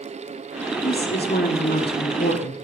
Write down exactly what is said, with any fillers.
This is one of the most important